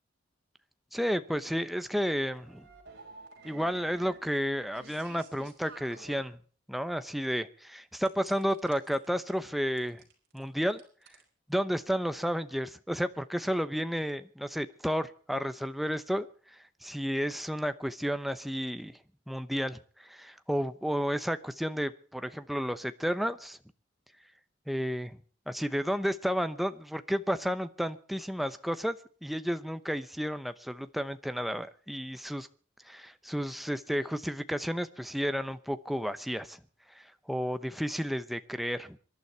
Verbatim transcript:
Sí, pues sí, es que igual es lo que había una pregunta que decían, ¿no? Así de, está pasando otra catástrofe mundial, ¿dónde están los Avengers? O sea, ¿por qué solo viene, no sé, Thor a resolver esto si es una cuestión así mundial? O, o esa cuestión de, por ejemplo, los Eternals, eh, así de dónde estaban, ¿Dó- por qué pasaron tantísimas cosas y ellos nunca hicieron absolutamente nada. Y sus, sus este, justificaciones pues sí eran un poco vacías o difíciles de creer.